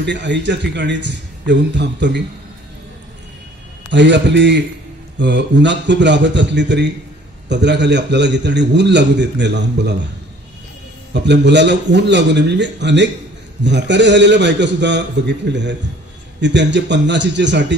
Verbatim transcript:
आईच्या ठिकाणीच येऊन थांबतो मी। आई आपली उन्हात खूप राबत असली तरी पदराखाली आपल्याला घेते आणि ऊन लागू देत नाही लहान मुलाला। आपल्या मुलाला ऊन लागू नये। मी अनेक म्हाताऱ्या झालेल्या बायका सुद्धा बघितलेल्या आहेत की त्यांचे पन्नाशीचे साठी